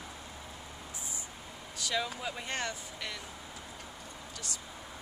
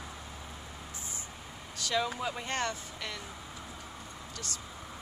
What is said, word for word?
show them what we have and just